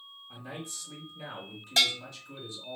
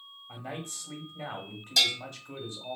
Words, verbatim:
A night's sleep now would do as much good as all